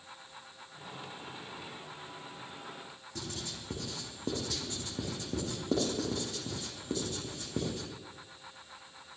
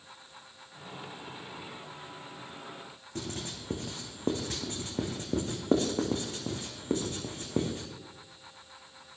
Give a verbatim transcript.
(no speech)